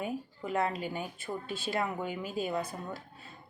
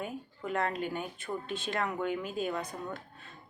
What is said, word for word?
फुलं आणली नाही. छोटीशी रांगोळी मी देवासमोर